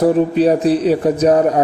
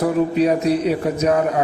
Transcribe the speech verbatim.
સો રૂપિયાથી એક હજાર